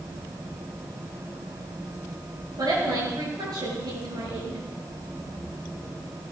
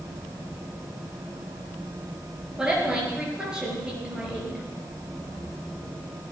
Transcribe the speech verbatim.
But at length reflection came to my aid.